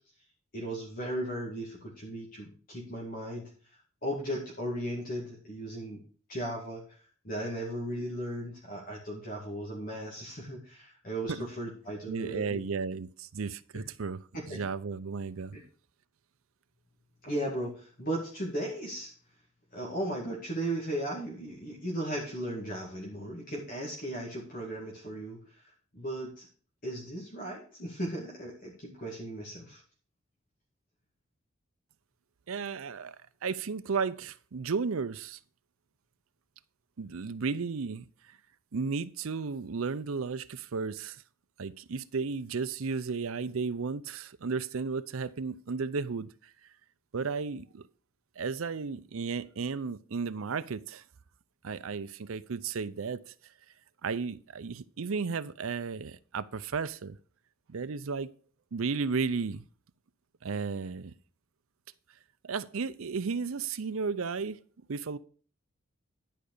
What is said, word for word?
It was very, very difficult to me to keep my mind object oriented using Java that I never really learned. I, I thought Java was a mess. I always preferred Python and Yeah, Ruby. yeah, it's difficult, bro. Java, oh my god. Yeah, bro. But today's, uh, oh my god, today with A I, you, you, you don't have to learn Java anymore. You can ask A I to program it for you. But is this right? I, I keep questioning myself. Yeah, I think like juniors really need to learn the logic first. Like if they just use A I, they won't understand what's happening under the hood. But I, as I a- am in the market, I, I think I could say that I, I even have a, a professor that is like really, really. Uh, as- he he is a senior guy with a